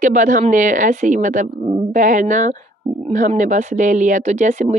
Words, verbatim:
उसके बाद हमने ऐसे ही मतलब बैठना हमने बस ले लिया। तो जैसे